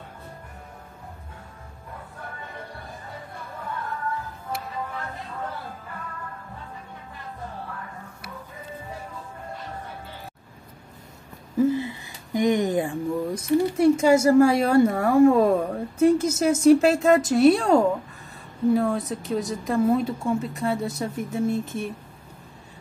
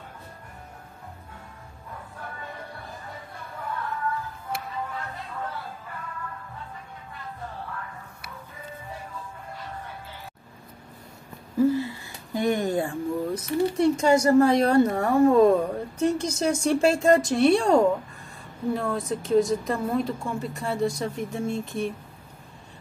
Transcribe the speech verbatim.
Ei, amor, você não tem casa maior não, amor. Tem que ser assim, peitadinho. Nossa, que hoje tá muito complicada essa vida minha aqui.